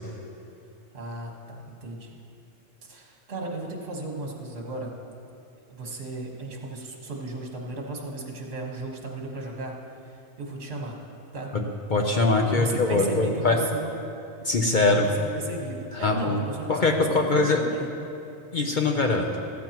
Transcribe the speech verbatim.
Ah, tá, entendi. Cara, eu vou ter que fazer algumas coisas agora. Você, a gente conversou sobre o jogo de tabuleiro. A próxima vez que eu tiver um jogo de tabuleiro pra jogar, eu vou te chamar, tá? Pode chamar que eu, que Você eu vou. percebe que eu não Faz sou, você sincero. você percebeu. É, não, eu não sou uma pessoa Qualquer, co- qualquer sincera, eu coisa, também. isso eu não garanto.